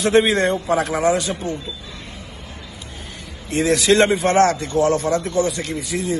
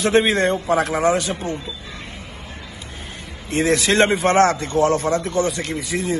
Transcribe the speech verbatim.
Este video para aclarar ese punto y decirle a mis fanáticos, a los fanáticos de Sequibicini